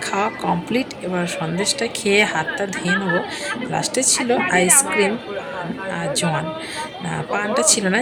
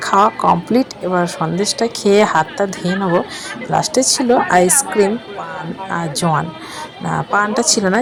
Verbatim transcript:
খাওয়া কমপ্লিট। এবার সন্দেশটা খেয়ে হাতটা ধুয়ে নেবো। লাস্টে ছিল আইসক্রিম, পান আর জোয়ান। পানটা ছিল না,